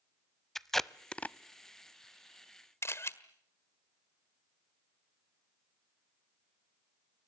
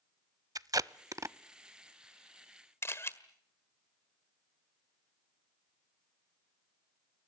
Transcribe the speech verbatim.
(no speech)